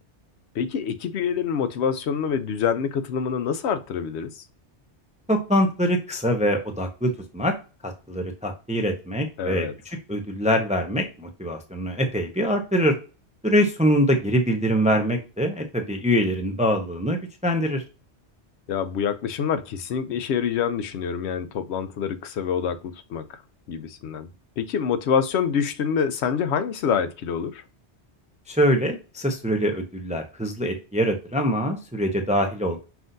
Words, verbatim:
Peki ekip üyelerinin motivasyonunu ve düzenli katılımını nasıl arttırabiliriz? Toplantıları kısa ve odaklı tutmak, katkıları takdir etmek ve Evet. küçük ödüller vermek motivasyonunu epey bir artırır. Süreç sonunda geri bildirim vermek de e tabi üyelerin bağlılığını güçlendirir. Ya bu yaklaşımlar kesinlikle işe yarayacağını düşünüyorum. Yani toplantıları kısa ve odaklı tutmak gibisinden. Peki motivasyon düştüğünde sence hangisi daha etkili olur? Şöyle, kısa süreli ödüller hızlı etki yaratır ama sürece dahil ol.